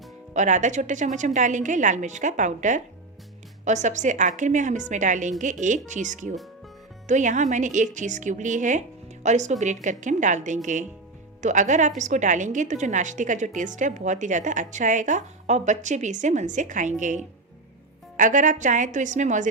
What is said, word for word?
और आधा छोटा चम्मच हम डालेंगे लाल मिर्च का पाउडर और सबसे आखिर में हम इसमें डालेंगे एक चीज़ क्यूब। तो यहाँ मैंने एक चीज़ क्यूब ली है और इसको ग्रेट करके हम डाल देंगे। तो अगर आप इसको डालेंगे तो जो नाश्ते का जो टेस्ट है बहुत ही ज़्यादा अच्छा आएगा और बच्चे भी इसे मन से खाएंगे। अगर आप चाहें तो इसमें